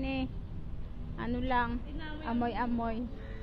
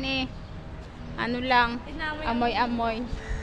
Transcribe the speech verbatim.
Ni, ano lang, amoy-amoy.